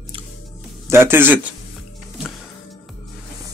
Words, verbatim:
That is it.